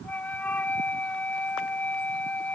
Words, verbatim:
(no speech)